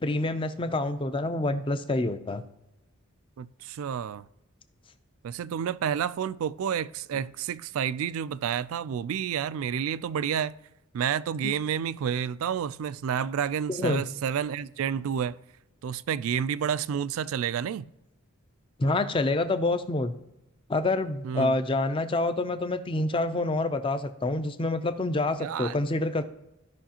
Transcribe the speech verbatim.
Premiumness में count होता है ना, वो वन प्लस का ही होता है। अच्छा। वैसे तुमने पहला phone Poco x x six five G जो बताया था वो भी यार मेरे लिए तो बढ़िया है। मैं तो गेम वेम ही खेलता हूँ उसमें, Snapdragon seven seven S gen to है। तो उसमें गेम भी बड़ा स्मूथ सा चलेगा नहीं? हाँ चलेगा तो बहुत स्मूथ। अगर हम्म। अ, जानना चाहो तो मैं तुम्हें तीन चार फोन और बता सकता हूँ जिसमें मतलब तुम जा सकते हो, यार कंसीडर कर।